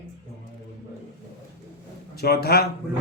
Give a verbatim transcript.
चौथा